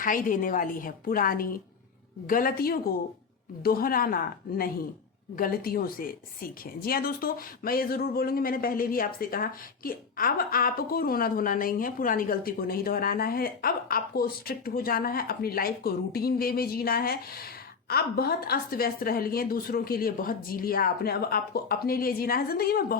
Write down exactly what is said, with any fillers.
दिखाई देने वाली है। पुरानी गलतियों को दोहराना नहीं, गलतियों से सीखें। जी हाँ दोस्तों, मैं ये जरूर बोलूंगी, मैंने पहले भी आपसे कहा कि अब आपको रोना धोना नहीं है, पुरानी गलती को नहीं दोहराना है। अब आपको स्ट्रिक्ट हो जाना है, अपनी लाइफ को रूटीन वे में जीना है। आप बहुत अस्त व्यस्त रह लिए, दूसरों के लिए बहुत जी लिया आपने, अब आपको अपने लिए जीना है। जिंदगी में